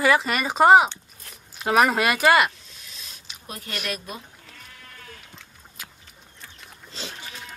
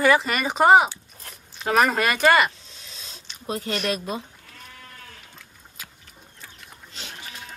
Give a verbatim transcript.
ভাইয়া খেয়ে দেখো কেমন হয়েছে কই খেয়ে দেখবো